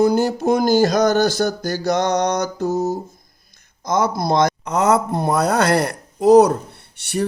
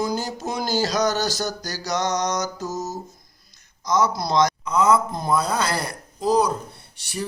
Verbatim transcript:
पुनि पुनि हर्षत गातु। आप माया आप माया हैं और शिव